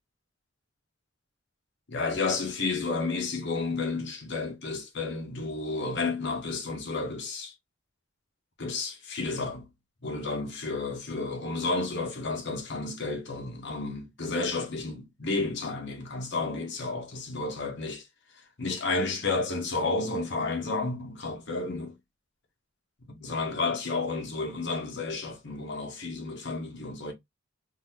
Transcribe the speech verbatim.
Ja, hier hast du viel so Ermäßigung, wenn du Student bist, wenn du Rentner bist und so, da gibt's gibt's viele Sachen, wo du dann für, für umsonst oder für ganz, ganz kleines Geld dann am gesellschaftlichen Leben teilnehmen kannst. Darum geht's ja auch, dass die Leute halt nicht, nicht eingesperrt sind zu Hause und vereinsamen und krank werden, ne? Sondern gerade hier auch in so in unseren Gesellschaften, wo man auch viel so mit Familie und so